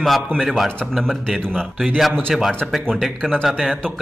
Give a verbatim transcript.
मैं आपको मेरे व्हाट्सएप नंबर दे दूंगा। तो यदि आप मुझे व्हाट्सएप पे कांटेक्ट करना चाहते हैं तो